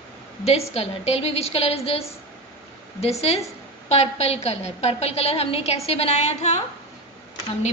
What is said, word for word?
this color. Tell me which color is this? This is purple color. Purple color हमने कैसे बनाया था? हमने